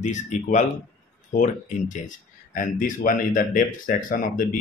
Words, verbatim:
this equal four inches, and this one is the depth section of the beam.